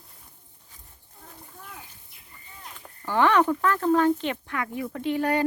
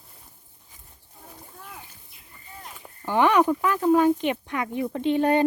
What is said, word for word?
อ๋อคุณป้ากำลังเก็บผักอยู่พอดีเลย